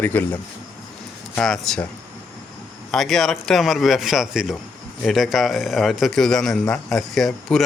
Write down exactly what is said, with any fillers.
করলাম। আচ্ছা, আগে আরেকটা আমার ব্যবসা ছিল, এটা হয়তো কেউ জানেন না, আজকে পুরো